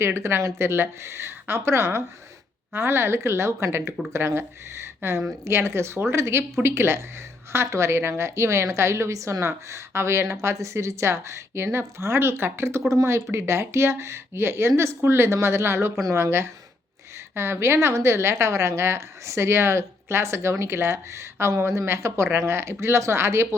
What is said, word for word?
எப்படி எடுக்கிறாங்கன்னு தெரில. அப்புறம் ஆள் ஆளுக்கு லவ் கண்டென்ட் கொடுக்குறாங்க. எனக்கு சொல்கிறதுக்கே பிடிக்கல. ஹார்ட் வரைகிறாங்க. இவன் எனக்கு ஐ லவ் யூ சொன்னான், அவள் என்னை பார்த்து சிரிச்சா. என்ன பாடல் கட்டுறது கூடமா இப்படி டேட்டியாக? எ எந்த ஸ்கூலில் இந்த மாதிரிலாம் அலோவ் பண்ணுவாங்க? வேணா வந்து லேட்டாக வராங்க, சரியாக கிளாஸை கவனிக்கலை, அவங்க வந்து மேக்கப் போடுறாங்க, இப்படிலாம் சொ அதே